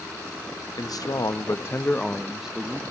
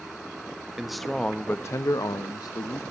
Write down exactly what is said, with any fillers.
In strong but tender arms the weak